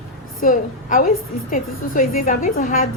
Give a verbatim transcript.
So I always it's thirty-two, so it says I'm going to add